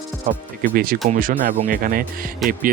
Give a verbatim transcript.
সব থেকে বেশি কমিশন এবং এখানে এপিএস